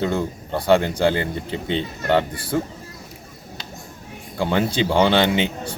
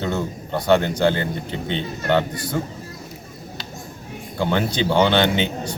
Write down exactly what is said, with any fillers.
ప్రసాదించాలి అని చెప్పి ప్రార్థిస్తూ ఒక మంచి భవనాన్ని